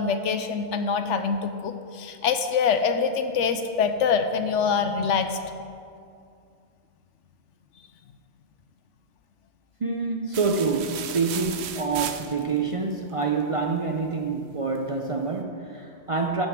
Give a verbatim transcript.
vacation and not having to cook. I swear everything tastes better when you are relaxed. Hmm, so true. Speaking of vacations, are you planning anything for the summer? I'm trying